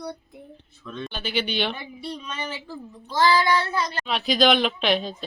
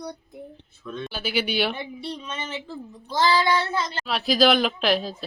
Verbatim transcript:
করতে সরে দেখে দিও মানে একটু গড়াল থাকলে মাখিয়ে দেওয়ার লোকটা এসেছে।